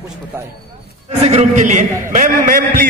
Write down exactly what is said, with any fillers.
कुछ बताए ग्रुप के लिए। Ma'am ma'am please